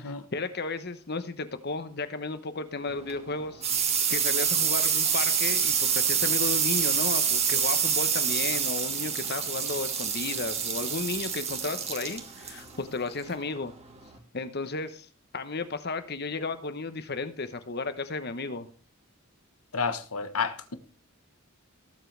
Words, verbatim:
era que a veces, no sé si te tocó, ya cambiando un poco el tema de los videojuegos, que salías a jugar en un parque y pues te hacías amigo de un niño, ¿no? Que jugaba fútbol también, o un niño que estaba jugando escondidas, o algún niño que encontrabas por ahí, pues te lo hacías amigo. Entonces, a mí me pasaba que yo llegaba con niños diferentes a jugar a casa de mi amigo. Tras, joder. Ah,